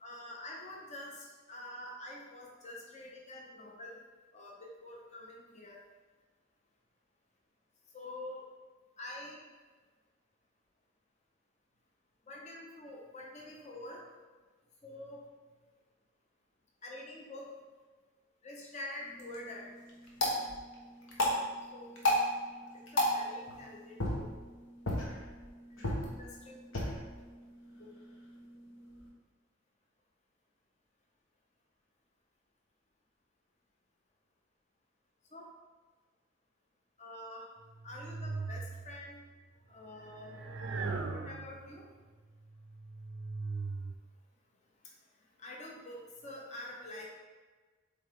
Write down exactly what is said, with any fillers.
Uh, I was just uh, I was just reading a novel uh, before coming here. So I one day before one day before. So a reading book, Rich Dad Poor Dad. So it's a very talented, interesting book. So uh, are you the best friend? Uh, what about you? I do books uh, are like